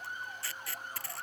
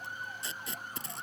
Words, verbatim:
(no speech)